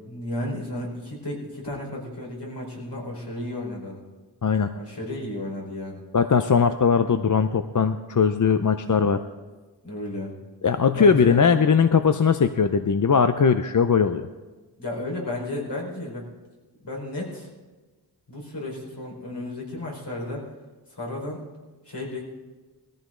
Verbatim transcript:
Yani sana iki, de, iki tane Kadıköy'deki maçında aşırı iyi oynadı. Aynen. Aşırı iyi oynadı yani. Zaten son haftalarda duran toptan çözdüğü maçlar var. Öyle. Ya atıyor Bence birine, birinin kafasına sekiyor dediğin gibi arkaya düşüyor, gol oluyor. ya öyle bence bence ben, ben net bu süreçte son önümüzdeki maçlarda Sara'dan şey